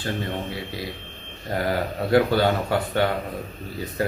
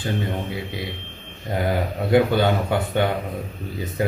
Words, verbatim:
में होंगे कि अगर खुदा न खास्ता इस तरह